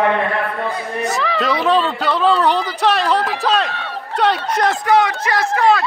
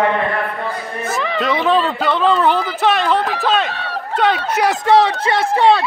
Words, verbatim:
Peel it over, peel it over, hold it tight, hold it tight. Tight, chest on, chest on.